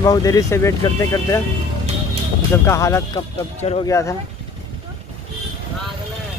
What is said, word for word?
बहुत देरी से वेट करते करते सबका हालत कब पंक्चर हो गया था।